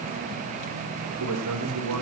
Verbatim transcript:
Who was